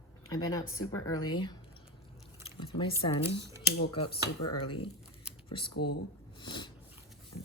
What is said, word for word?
I've been up super early with my son. He woke up super early for school.